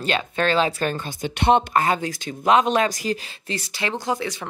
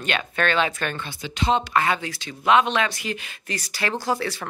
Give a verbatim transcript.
yeah, fairy lights going across the top. I have these two lava lamps here. This tablecloth is from